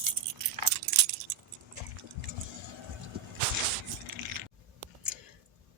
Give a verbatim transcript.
(no speech)